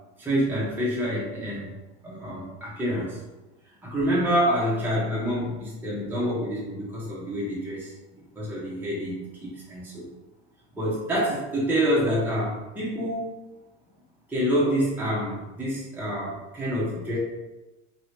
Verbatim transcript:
facial, uh, facial uh, uh, um, appearance. I could remember as a child, my mom used to, um, don't work with these people because of the way they dress, because of the hair it keeps, and so. But that's to tell us that uh, people can love this um this uh kind of dress